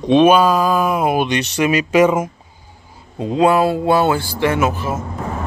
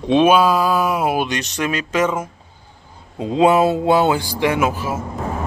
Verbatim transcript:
Wow, dice mi perro. Wow, wow, está enojado.